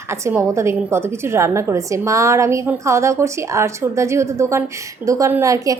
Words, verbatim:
আজকে মমতা দেখুন কত কিছু রান্না করেছে। মা আর আমি এখন খাওয়া দাওয়া করছি, আর ছোটদা যেহেতু দোকান দোকান আর কি